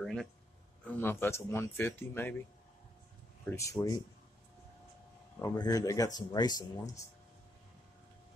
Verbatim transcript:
in it. I don't know if that's a one fifty maybe. Pretty sweet. Over here they got some racing ones.